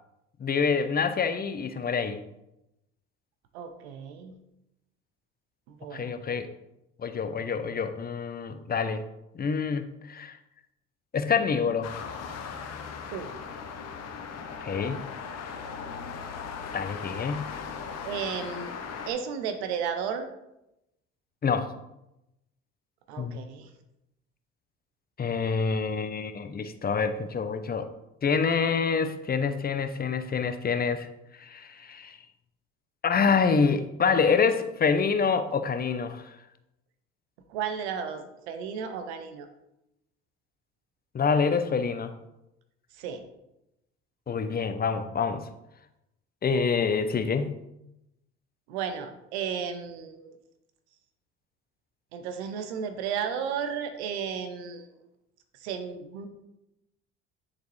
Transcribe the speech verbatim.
Vive, nace ahí y se muere ahí. Ok, Ok, ok. bueno. Voy yo, voy yo, voy yo. Mm, dale. Mm, es carnívoro. Sí. Ok, dale, sigue. Em, ¿es un depredador? No. Ok. Mm. Eh, listo, a ver, voy yo, voy yo. Tienes, tienes, tienes, tienes, tienes, tienes. Ay, vale, ¿eres felino o canino? ¿Cuál de los dos? ¿Felino o canino? Dale, eres felino. Sí. Muy bien, vamos, vamos. Eh, sigue. Bueno, em, entonces no es un depredador. em, se